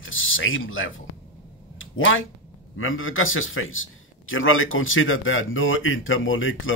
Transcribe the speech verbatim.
the same level. Why? Remember the gaseous phase, generally considered there are no intermolecular